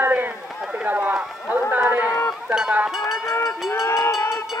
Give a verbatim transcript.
レーン長谷川、カウンターレーン久高。